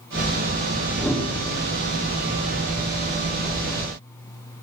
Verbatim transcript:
(no speech)